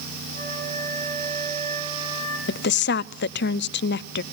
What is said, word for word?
like the sap that turns to nectar.